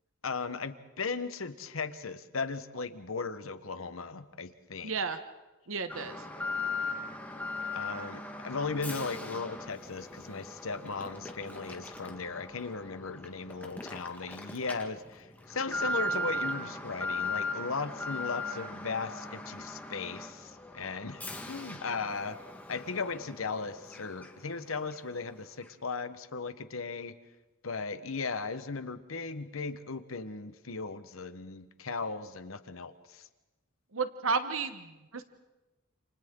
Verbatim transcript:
Um, I've been to Texas. That is like borders Oklahoma, I think. Yeah, yeah, it does. Um, I've only been to like rural Texas because my stepmom's family is from there. I can't even remember the name of the little town, but yeah, it was, sounds similar to what you're describing. Like lots and lots of vast empty space, and uh, I think I went to Dallas, or I think it was Dallas, where they had the Six Flags for like a day. But yeah, I just remember big, big open fields and cows and nothing else. What probably just